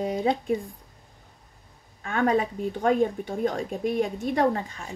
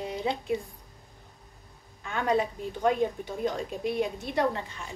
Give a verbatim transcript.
ركز، عملك بيتغير بطريقة إيجابية جديدة وناجحة.